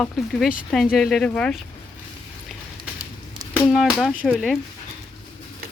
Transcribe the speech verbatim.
Farklı güveç tencereleri var. Bunlar da şöyle